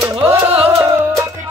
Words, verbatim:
(no speech)